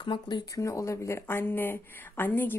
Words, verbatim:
bakmakla yükümlü olabilir. Anne, anne gibi